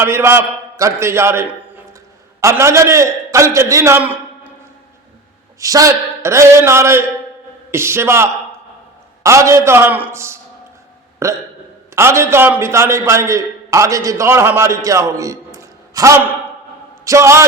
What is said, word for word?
आविर्भाव करते जा रहे। अब ना जाने कल के दिन हम शायद रहे ना रहे इस सेवा, आगे तो हम आगे तो हम बिता नहीं पाएंगे, आगे की दौड़ हमारी क्या होगी। हम जो आज